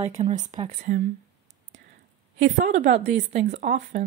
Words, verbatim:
I can respect him. He thought about these things often.